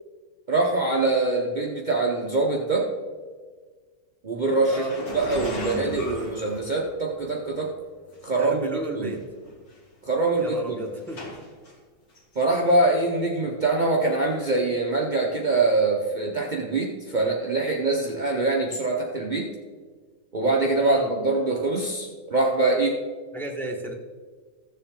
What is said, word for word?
راحوا على البيت بتاع الضابط ده، وبالرشاشات اه. بقى والبنادق والمسدسات، طق طق طق، خرموا قفلوا له البيت كله. البيت. خرموا يا البيت نهار كله. ابيض. فراح بقى ايه النجم بتاعنا، هو كان عامل زي ملجأ كده في تحت البيت، فلحق ينزل اهله يعني بسرعه تحت البيت. وبعد كده بعد ما الضرب خلص راح بقى ايه، حاجه زي كده.